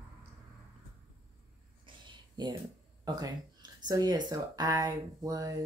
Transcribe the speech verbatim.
Yeah. Okay. So yeah, so I was